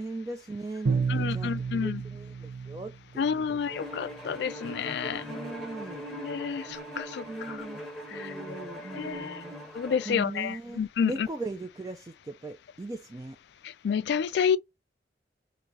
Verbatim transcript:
変だしね、なんうんうでちゃんとんうん。別にいいですよって言ってああ、良かったですね。うーん。ええ、そっかそっか。そう。ええ、そうですでもよね。うね、んうんうん。猫がいる暮らしってやっぱりいいですね。めちゃめちゃいい